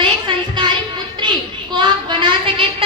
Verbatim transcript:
एक संस्कारी पुत्री को आप बना सके